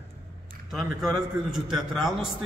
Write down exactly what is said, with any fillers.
To vam je kao razgled među teatralnosti